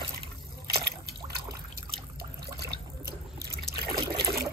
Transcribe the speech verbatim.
(no speech)